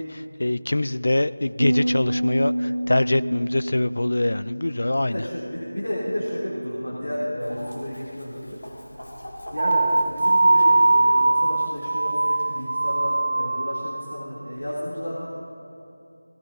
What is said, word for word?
e, kimisi de gece çalışmayı tercih etmemize sebep oluyor yani. Güzel, Ya aynı. şimdi bir, bir de bir de şöyle bir durum var. Diğer e, soruya geçmeden önce. Yani bizim gibi e, masa başında işliyor, sürekli bilgisayarla e, uğraşan insanlar, e, yazılımcılar